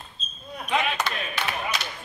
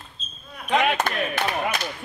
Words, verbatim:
Takie! Brawo!